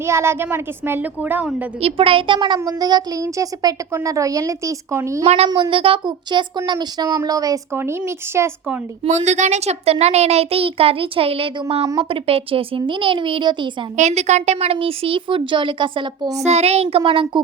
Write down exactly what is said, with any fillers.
అలాగే మనకి స్మెల్ కూడా ఉండదు. ఇప్పుడైతే మనం ముందుగా క్లీన్ చేసి పెట్టుకున్న రొయ్యల్ని తీసుకొని మనం ముందుగా కుక్ చేసుకున్న మిశ్రమంలో వేసుకొని మిక్స్ చేసుకోండి. ముందుగానే చెప్తున్నా, నేనైతే ఈ కర్రీ చేయలేదు, మా అమ్మ ప్రిపేర్ చేసింది, నేను వీడియో తీసాను. ఎందుకంటే మనం ఈ సీ ఫుడ్ జోలికి అసలు పో. సరే, ఇంకా మనం కుక్